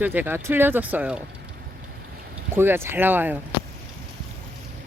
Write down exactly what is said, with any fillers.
제가 틀려졌어요. 고기가 잘 나와요.